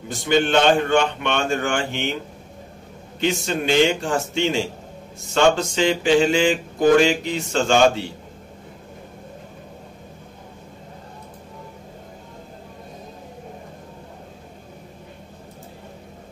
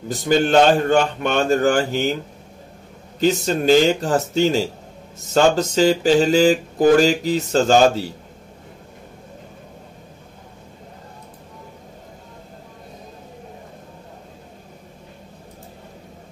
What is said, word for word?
बिस्मिल्लाहिर्रहमानिर्रहीम। किस नेक हस्ती ने सबसे पहले कोड़े की सजा दी?